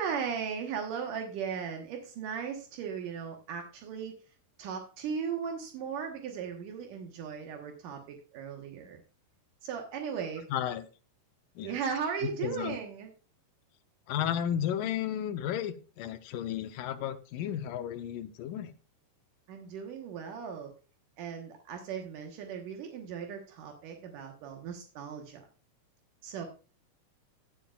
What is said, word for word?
Hi, hello again. It's nice to, you know, actually talk to you once more because I really enjoyed our topic earlier. So, anyway, Hi. yeah, Yes. how are you Because um, doing? I'm doing great, actually. How about you? How are you doing? I'm doing well. And as I've mentioned, I really enjoyed our topic about, well, nostalgia. So,